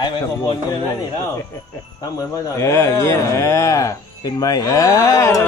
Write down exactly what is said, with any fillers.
ไอ้ไมโครโฟนนี่นะนี่เท่าทำเหมือนว่าจะเออเงี้ยเออเป็นไมเออ